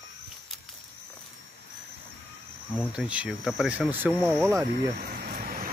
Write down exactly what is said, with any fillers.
Muito antigo. Tá parecendo ser uma olaria.